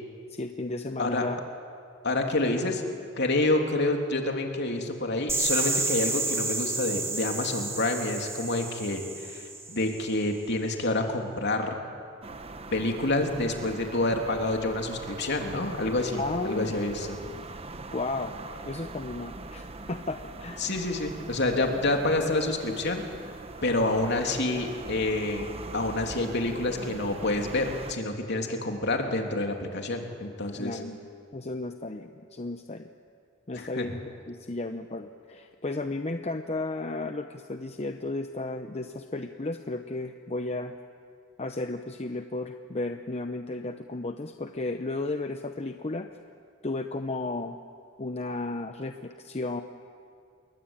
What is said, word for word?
Sí, el fin de semana Ahora, ya. ahora que lo dices, creo, creo yo también que he visto por ahí, solamente que hay algo que no me gusta de, de Amazon Prime y es como de que, de que tienes que ahora comprar películas después de tú haber pagado ya una suscripción, ¿no? Algo así, Ah, algo así he visto. wow, eso está muy mal. Sí, sí, sí. O sea, ya, ya pagaste la suscripción, pero aún así, eh, aún así hay películas que no puedes ver, sino que tienes que comprar dentro de la aplicación. No, Entonces, eso no está bien, eso no está bien. No está bien porque sí ya uno paga. Pues a mí me encanta lo que estás diciendo de esta, de estas películas. Creo que voy a hacer lo posible por ver nuevamente El gato con botas, porque luego de ver esa película tuve como una reflexión